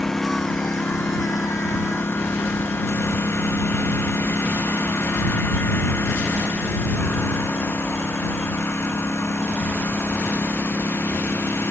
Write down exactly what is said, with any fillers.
(no speech)